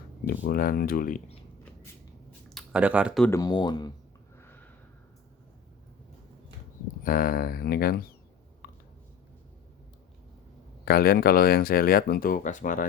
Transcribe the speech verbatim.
di bulan Juli. Ada kartu The Moon. Nah, ini kan kalian kalau yang saya lihat untuk asmara